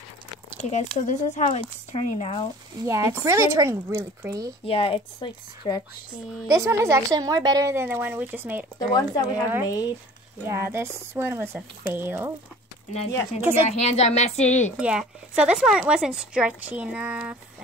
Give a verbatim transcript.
Okay, guys, so this is how it's turning out. Yeah, it's, it's really turning really pretty. Yeah, it's like stretchy. This one is actually more better than the one we just made. The earlier. ones that we have made. Yeah, yeah, this one was a fail. And then yeah, because our hands are messy. Yeah, so this one wasn't stretchy enough.